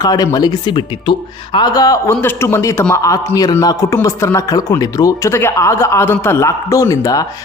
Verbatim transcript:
ಕಾಡೆ ಮಲಗಿಸಿ ಬಿಟ್ಟಿತ್ತು. ಆಗ ಒಂದಷ್ಟು ಮಂದಿ ತಮ್ಮ ಆತ್ಮೀಯರನ್ನ ಕುಟುಂಬಸ್ಥರನ್ನ ಕಳ್ಕೊಂಡಿದ್ರು. ಜೊತೆಗೆ ಆಗ ಆದಂಥ ಲಾಕ್ಡೌನ್ನಿಂದ